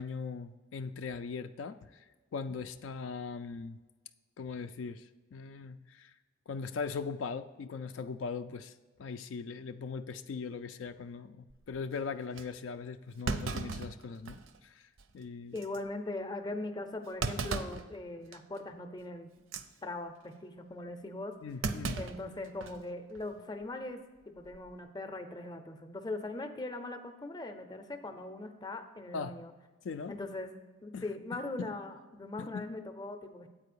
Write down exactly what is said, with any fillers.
entreabierta cuando está, ¿cómo decir? Cuando está desocupado, y cuando está ocupado, pues ahí sí, le, le pongo el pestillo, lo que sea. Cuando... Pero es verdad que en la universidad a veces pues no, no tienes esas cosas, ¿no? Y... Igualmente, acá en mi casa, por ejemplo, eh, las puertas no tienen trabas, pestillos, como lo decís vos. Mm-hmm. Entonces, como que los animales, tipo, tengo una perra y tres gatos. Entonces, los animales tienen la mala costumbre de meterse cuando uno está en el baño. Ah, sí, ¿no? Entonces, sí, más de una, más de una vez me tocó, tipo,